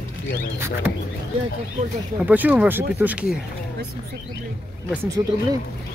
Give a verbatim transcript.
А почем ваши петушки? восемьсот рублей. восемьсот рублей?